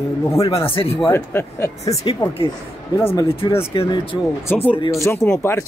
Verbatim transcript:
lo vuelvan a hacer igual. Sí, porque ve las malhechuras que han hecho. Son, por, son como parches.